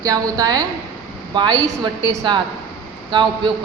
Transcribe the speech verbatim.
क्या होता है बाईस बट्टे सात का उपयोग